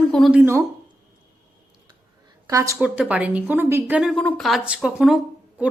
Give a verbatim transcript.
কোনোদিনও কাজ করতে পারেনি, কোনো বিজ্ঞানের কোনো কাজ কখনো